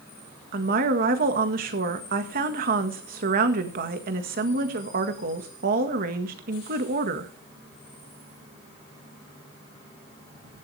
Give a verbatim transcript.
On my arrival on the shore, I found Hans surrounded by an assemblage of articles all arranged in good order.